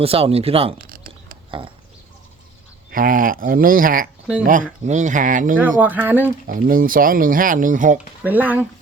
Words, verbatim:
มื้อเช้านี่พี่น้องอ่าหาเอ่อหนึ่งหาเนาะหนึ่งหาหนึ่งออกหาหนึ่งอ่าหนึ่งสองหนึ่งห้าหนึ่งหกเป็นล่าง